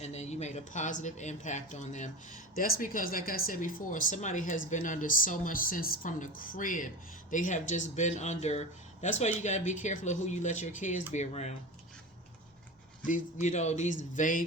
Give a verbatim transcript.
and then you made a positive impact on them. That's because, like I said before, somebody has been under so much since from the crib. They have just been under. That's why you got to be careful of who you let your kids be around. These, you know, these vain